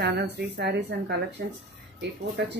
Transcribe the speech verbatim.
Channel Shri saris and collections. ఈ coat వచ్చి